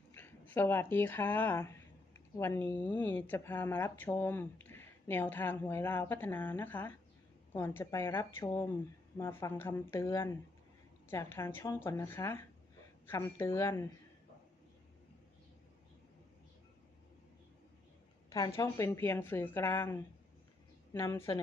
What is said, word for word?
สวัสดีค่ะวันนี้จะพามารับชมแนวทางหวยลาวพัฒนานะคะก่อนจะไปรับชมมาฟังคำเตือนจากทางช่องก่อนนะคะคำเตือนทางช่องเป็นเพียงสื่อกลางนำเสนอ